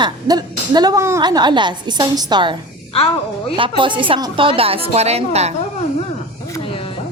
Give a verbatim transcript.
Dal dalawang ano alas, isang star. Ah, oo. Tapos isang todas, forty. Tama, tama na.